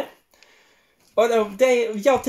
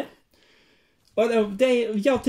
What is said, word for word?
Och det, jag